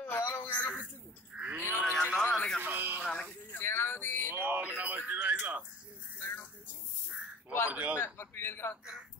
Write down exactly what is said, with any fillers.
ఓం నమః శివాయ